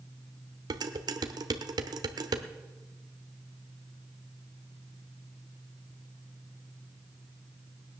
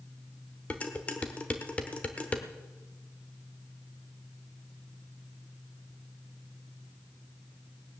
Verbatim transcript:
(no speech)